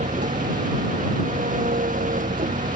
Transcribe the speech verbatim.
(no speech)